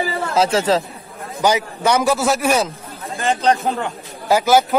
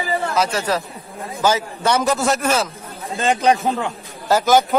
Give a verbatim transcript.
আচ্ছা আচ্ছা ভাই দাম কত চাইতেছেন? এক লাখ পনেরো। এক লাখ